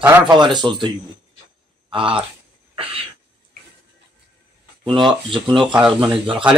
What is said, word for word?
থানার পাওয়ারে চলতে হইব আর কোনো যে কোনো মানে দরকার